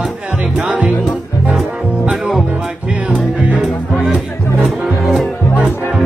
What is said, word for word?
Eddie Connie, I know I can be free.